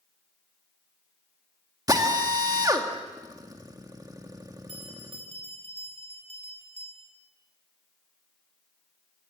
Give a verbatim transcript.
(no speech)